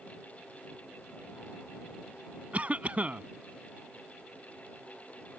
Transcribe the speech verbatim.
(no speech)